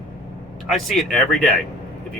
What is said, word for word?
I see it every day. If you